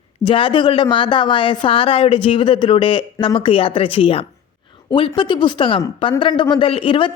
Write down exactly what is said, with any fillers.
ജാതികളുടെ മാതാവായ സാറായുടെ ജീവിതത്തിലൂടെ നമുക്ക് യാത്ര ചെയ്യാം. ഉൽപ്പത്തി പുസ്തകം പന്ത്രണ്ട് മുതൽ ഇരുപത്തി